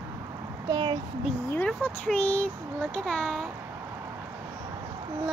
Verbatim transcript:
There's beautiful trees. Look at that.